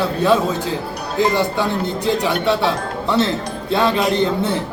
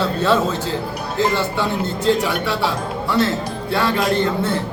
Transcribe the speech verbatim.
વિહાર હોય છે એ રસ્તાની નીચે ચાલતા હતા અને ત્યાં ગાડી એમને